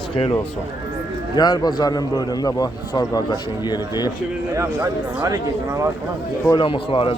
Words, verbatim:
Xeyir olsun. Gel bazarın bölümünde bax, sağ qardaşın yeridir. Polamıqları